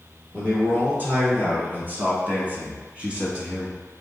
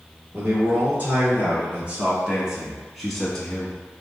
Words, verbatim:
When they were all tired out and had stopped dancing, she said to him,